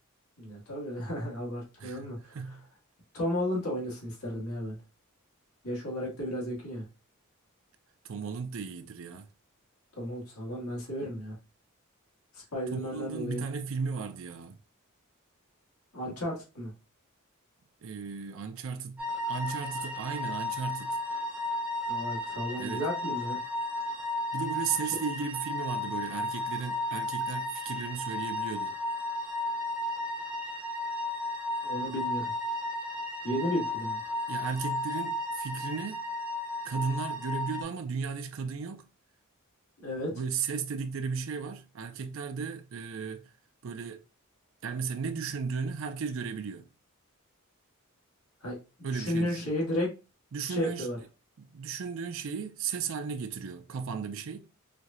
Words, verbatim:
Ya tabii abartmıyor ama. Tom Holland da oynasın isterdim ya ben. Yaş olarak da biraz yakın ya. Tom Holland da iyidir ya. Tom Holland sağlam, ben severim ya. Tom Spider-Man'den Holland'ın bir dolayı. tane filmi vardı ya. Uncharted mı? Ee, Uncharted. Uncharted. Aynen Uncharted. Aa, sağlam Evet. güzel film ya. Bir de böyle sesle ilgili bir filmi vardı böyle. Erkeklerin erkekler fikirlerini söyleyebiliyordu. Onu bilmiyorum. Yeni bir film mi? Ya erkeklerin fikrini kadınlar görebiliyordu ama dünyada hiç kadın yok. Evet. Böyle ses dedikleri bir şey var. Erkekler de e, böyle yani mesela ne düşündüğünü herkes görebiliyor. Ha, Öyle bir şey düşündüğün düşün. şeyi direkt şey Düşündüğün yapıyorlar. düşündüğün şeyi ses haline getiriyor kafanda bir şey.